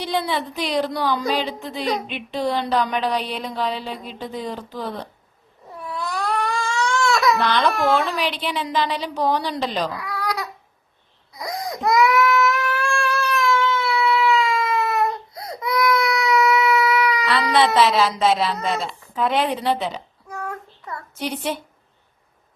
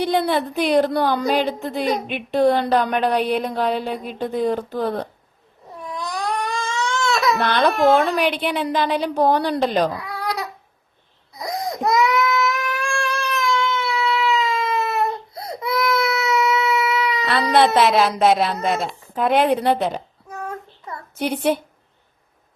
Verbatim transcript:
ഇല്ലെന്ന് അത് തീർന്നു. അമ്മ എടുത്ത് ഇട്ട് കണ്ട അമ്മയുടെ കയ്യിലും കാലിലൊക്കെ ഇട്ട് തീർത്തു. അത് നാളെ ഫോണ് മേടിക്കാൻ എന്താണേലും പോകുന്നുണ്ടല്ലോ. അന്നാ തരാം തരാം തരാം. കരയാതിരുന്നാ തരാം. ചിരിച്ചേ.